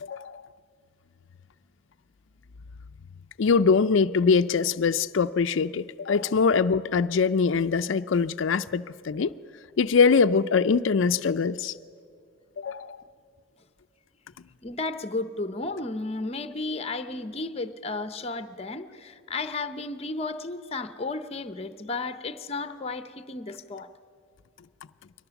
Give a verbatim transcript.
You don't need to be a chess whiz to appreciate it. It's more about our journey and the psychological aspect of the game. It's really about our internal struggles. That's good to know. Mm, Maybe I will give it a shot then. I have been rewatching some old favorites, but it's not quite hitting the spot.